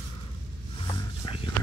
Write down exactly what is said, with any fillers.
Let's make it